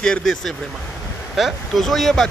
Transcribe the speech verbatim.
R D C vraiment. Hein?